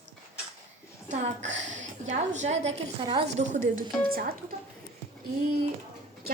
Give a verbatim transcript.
Так, я вже декілька разів доходив до кінця тут. І